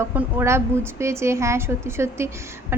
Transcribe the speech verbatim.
তখন ওরা বুঝবে যে হ্যাঁ সত্যি সত্যি